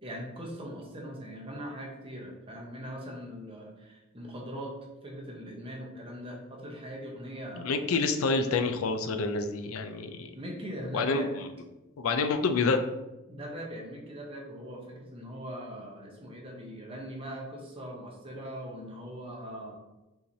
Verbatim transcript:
يعني قصة مؤثرة مثلا، يعني غنى عن حاجات كتيرة فاهم، منها مثلا ال- المخدرات، فكرة الإدمان والكلام ده. قطر الحياة دي أغنية. ميكي ليه ستايل تاني خالص غير الناس دي يعني. ميكي ده وبعدين الراب. وبعدين برضه بيغني. ده الراب يعني، ميكي ده الراب. هو فكرة إن هو اسمه إيه ده، بيغني بقى قصة مؤثرة، وإن هو